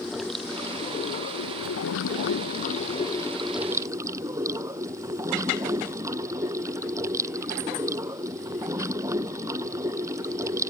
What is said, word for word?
(no speech)